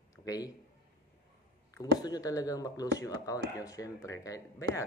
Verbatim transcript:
Okay? Kung gusto nyo talagang ma-close yung account nyo, syempre, kahit bayaran